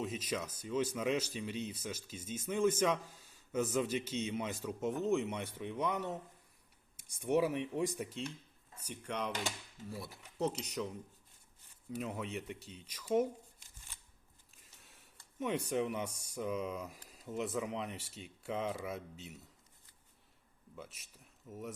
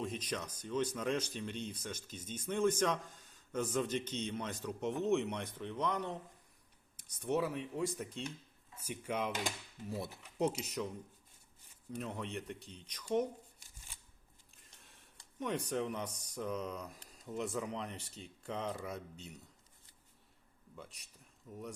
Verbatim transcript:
довгий час. І ось нарешті мрії все ж таки здійснилися. Завдяки майстру Павлу і майстру Івану створений ось такий цікавий мод. Поки що в нього є такий чохол. Ну і це у нас е, лазерманівський карабін. Бачите,